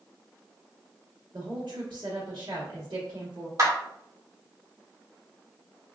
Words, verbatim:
The whole troop set up a shout as Dick came forward.